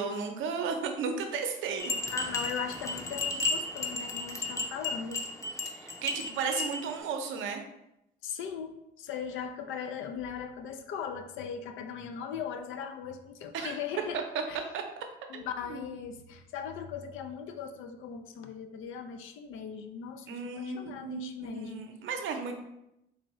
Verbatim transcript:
Eu nunca, nunca testei. Ah, não, eu acho que é porque eu não gostou, né? Como a gente tava falando. Porque, tipo, parece muito almoço, né? Sim, você já na época da escola, que você ia café da manhã, nove horas, era arroz, não sei o quê. Mas, sabe outra coisa que é muito gostoso como opção vegetariana? É shimeji. Nossa, eu sou apaixonada em shimeji. Mas não é muito